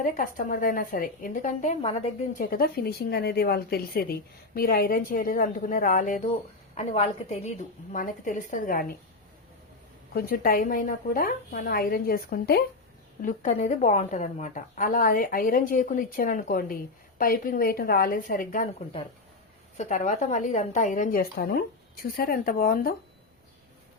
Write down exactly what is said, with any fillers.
సరే కస్టమర్ అయినా సరే, ఎందుకంటే మన దగ్గర నుంచే కదా ఫినిషింగ్ అనేది వాళ్ళకి తెలిసేది. మీరు ఐరన్ చేయలేదు, అందుకునే రాలేదు అని వాళ్ళకి తెలీదు, మనకి తెలుస్తుంది. కానీ కొంచెం టైం అయినా కూడా మనం ఐరన్ చేసుకుంటే లుక్ అనేది బాగుంటుంది అనమాట. అలా అదే ఐరన్ చేయకుండా ఇచ్చాననుకోండి, పైపింగ్ వేయటం రాలేదు సరిగ్గా అనుకుంటారు. సో తర్వాత మళ్ళీ ఇదంతా ఐరన్ చేస్తాను. చూసారు ఎంత బాగుందో.